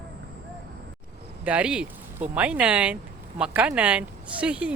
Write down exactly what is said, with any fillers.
Dari permainan, makanan sehingga